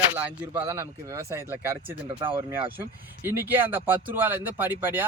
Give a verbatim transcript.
அதில் அஞ்சு ரூபா தான் நமக்கு விவசாயத்தில் கிடைச்சதுன்றது தான் ஒரு விஷயம். இன்றைக்கி அந்த பத்து ரூபாலேருந்து படிப்படியாக